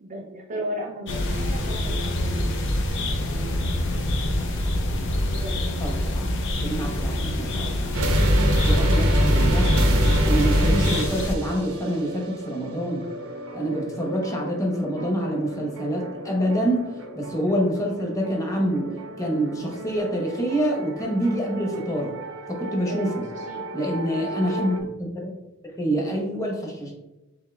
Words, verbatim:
Berarti kalau aku المسلسل اللي عمله السنة اللي فاتت في رمضان، أنا ما باتفرجش عادةً في رمضان على مسلسلات أبدًا، بس هو المسلسل ده كان عامله كان شخصية تاريخية وكان بيجي قبل الفطار، فكنت باشوفه، لإن أنا أحب المسلسلات التاريخية أيوه الحشاشين.